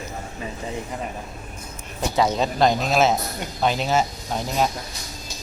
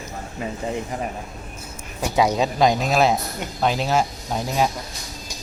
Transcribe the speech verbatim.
ไหนใจเท่าไหร่นะใจก็หน่อยนึงแหละหน่อยนึงแหละหน่อยนึงอ่ะ